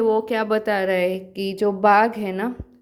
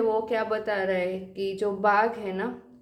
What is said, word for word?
वो क्या बता रहा है कि जो बाघ है ना